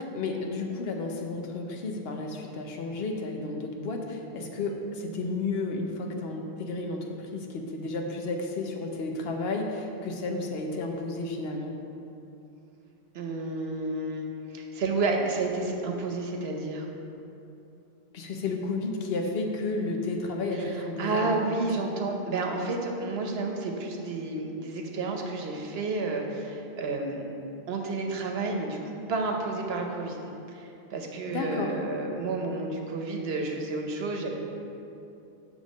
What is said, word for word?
Mais du coup, là, dans ces entreprises, par la suite, tu as changé, tu es allé dans d'autres boîtes. Est-ce que c'était mieux une fois que tu as intégré une entreprise qui était déjà plus axée sur le télétravail que celle où ça a été imposé finalement? Hum, Celle où a- ça a été imposé, c'est-à-dire? Puisque c'est le Covid qui a fait que le télétravail a dû être imposé à Ah beaucoup de oui, gens. j'entends. Ben, en fait, moi, je t'avoue que c'est plus des des expériences que j'ai fait, heu, hem, en télétravail, mais du coup pas imposées par le Covid. Parce que, D'accord. heu, moi, au moment du Covid, heu, je faisais autre chose, j'avais